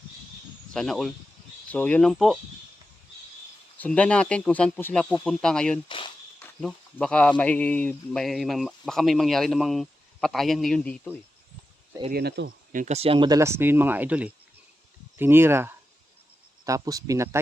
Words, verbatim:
Sana all. So yun lang po. Sundan natin kung saan po sila pupunta ngayon. No? Baka may, may baka may mangyari namang patayan ngayon dito eh. Sa area na to. Yan kasi ang madalas ngayon mga idol eh. Tinira tapos pinatay.